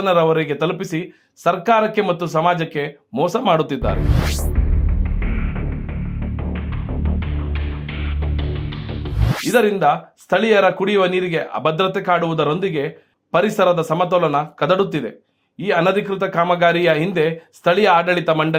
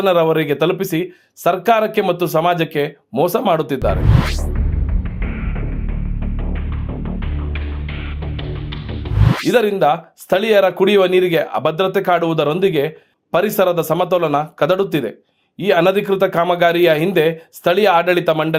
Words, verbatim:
ಅವರಿಗೆ ತಲುಪಿಸಿ ಸರ್ಕಾರಕ್ಕೆ ಮತ್ತು ಸಮಾಜಕ್ಕೆ ಮೋಸ ಮಾಡುತ್ತಿದ್ದಾರೆ. ಇದರಿಂದ ಸ್ಥಳೀಯರ ಕುಡಿಯುವ ನೀರಿಗೆ ಅಭದ್ರತೆ ಕಾಡುವುದರೊಂದಿಗೆ ಪರಿಸರದ ಸಮತೋಲನ ಕದಡುತ್ತಿದೆ. ಈ ಅನಧಿಕೃತ ಕಾಮಗಾರಿಯ ಹಿಂದೆ ಸ್ಥಳೀಯ ಆಡಳಿತ ಮಂಡಳಿ